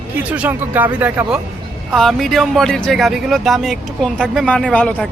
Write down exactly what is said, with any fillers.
কিছু সংখ্যক গাভী দেখাবো। মিডিয়াম বডির যে গাভীগুলোর দামে একটু কম থাকবে, মানে ভালো থাকবে।